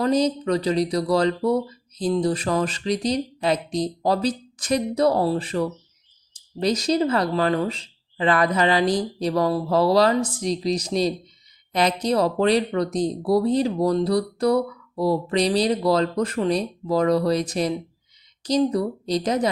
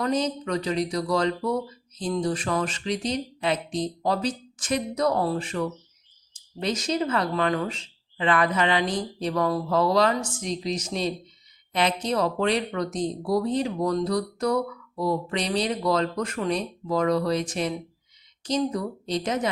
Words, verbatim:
অনেক প্রচলিত গল্প হিন্দু সংস্কৃতির একটি অবিচ্ছেদ্য অংশ। বেশিরভাগ মানুষ রাধারানী এবং ভগবান শ্রীকৃষ্ণের একে অপরের প্রতি গভীর বন্ধুত্ব ও প্রেমের গল্প শুনে বড় হয়েছেন, কিন্তু এটা